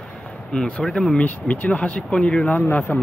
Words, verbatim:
うん、それでも道の端っこにいるランナーさん